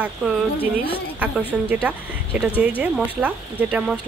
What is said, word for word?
জিনিস আকর্ষণ যেটা সেটা হচ্ছে এই যে মশলা, যেটা মশলা